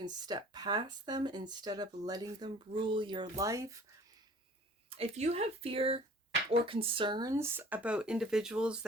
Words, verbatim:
and step past them instead of letting them rule your life. If you have fear or concerns about individuals